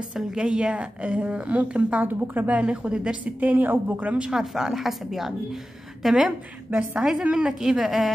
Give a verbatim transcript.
الجاية ممكن بعد بكرة بقى ناخد الدرس التاني او بكرة، مش عارفة على حسب يعني. تمام. بس عايزة منك ايه بقى،